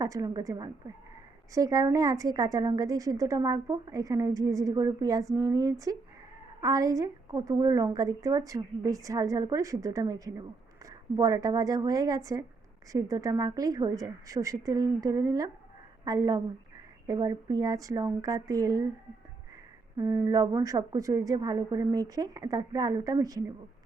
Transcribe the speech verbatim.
কাঁচা লঙ্কা দিয়ে মাখবো, সেই কারণে আজকে কাঁচা লঙ্কা দিয়ে সিদ্ধটা মাখবো। এখানে ঝিরিঝিরি করে পেঁয়াজ নিয়ে নিয়েছি, আর এই যে কতগুলো লঙ্কা দেখতে পাচ্ছ, বেশ ঝাল ঝাল করে সিদ্ধটা মেখে নেব। বড়াটা ভাজা হয়ে গেছে, সিদ্ধটা মাখলেই হয়ে যায়। সর্ষের তেল ঢেলে নিলাম আর লবণ, এবার পেঁয়াজ লঙ্কা তেল লবণ সব কিছু এই যে ভালো করে মেখে তারপরে আলুটা মেখে নেব।